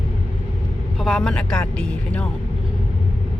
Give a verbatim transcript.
เพราะว่ามันอากาศดีพี่น้อง